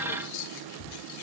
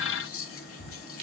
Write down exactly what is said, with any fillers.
(no speech)